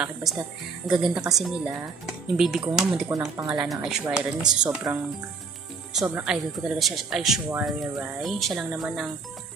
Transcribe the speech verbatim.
Bakit? Basta, ang gaganda kasi nila. Yung baby ko nga, munti ko ng pangalan ng Aishwarya Rai. So, sobrang, sobrang idol ko talaga siya, Aishwarya Rai. Siya lang naman ang